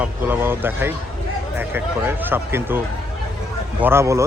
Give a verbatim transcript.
সবগুলো বলদ দেখাই এক এক করে, সব কিন্তু ভরা বলদ।